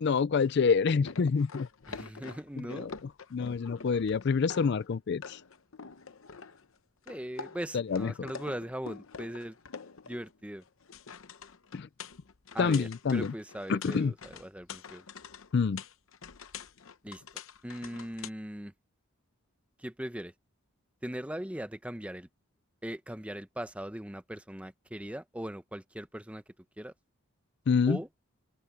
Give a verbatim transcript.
No, cuál chévere. ¿No? No, yo no podría. Prefiero estornudar confeti. Eh, pues, no, que las bolas de jabón puede ser divertido. También, ver, también. Pero pues sabe feo, sabe, va a ser muy feo. Mm. Listo. Mm, ¿Qué prefieres? ¿Tener la habilidad de cambiar el, eh, cambiar el pasado de una persona querida, o bueno, cualquier persona que tú quieras? Mm. ¿O